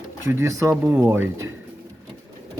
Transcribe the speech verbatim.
Чудеса бувають.